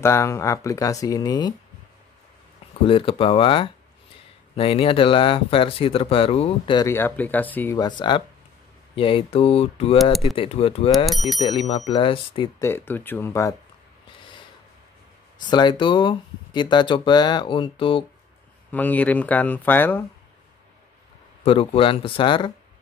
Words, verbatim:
tentang aplikasi ini, gulir ke bawah. Nah, ini adalah versi terbaru dari aplikasi WhatsApp, yaitu dua titik dua puluh dua titik lima belas titik tujuh puluh empat. Setelah itu kita coba untuk mengirimkan file berukuran besar